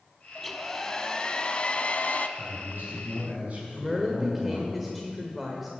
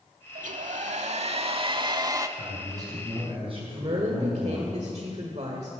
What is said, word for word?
Merlin became his chief advisor.